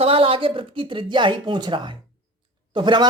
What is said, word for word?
सवाल आगे वृत्त की त्रिज्या ही पूछ रहा है, तो फिर हमारा